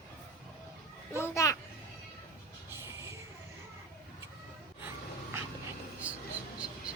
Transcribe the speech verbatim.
Enggak.